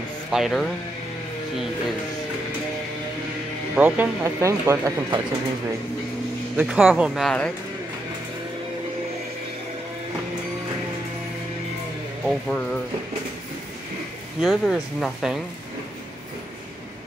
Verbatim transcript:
Spider. He is broken, I think, but I can touch him. He's big. The Carbomatic. Over here, there's nothing.